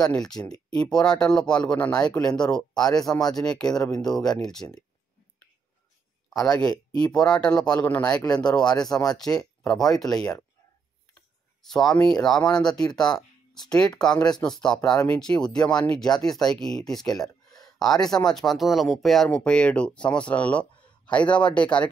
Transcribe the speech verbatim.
నిలిచింది. ఈ పోరాటంలో పాల్గొన్న నాయకులు ఎందరో ఆర్య సమాజమే కేంద్ర బిందువుగా నిలిచింది. అలాగే ఈ పోరాటంలో పాల్గొన్న నాయకులు ఎందరో ఆర్య సమాజ్చే ప్రభావితులయ్యారు. స్వామి రామానంద తీర్థ స్టేట్ కాంగ్రెస్ను స్థా ప్రారంభించి ఉద్యమాన్ని జాతీయ స్థాయికి తీసుకెళ్లారు. ఆర్య సమాజ్ పంతొమ్మిది వందల ముప్పై ఆరు ముప్పై ఏడు సంవత్సరాలలో హైదరాబాద్ డే కార్యక్రమం